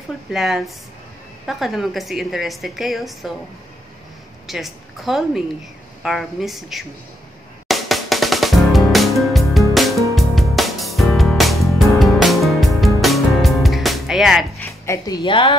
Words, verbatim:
full plans. Baka naman kasi interested kayo, so just call me or message me. Ayan, ito yan.